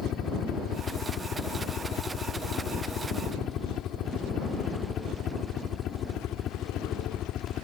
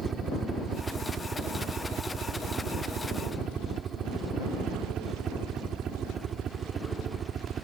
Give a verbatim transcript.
(no speech)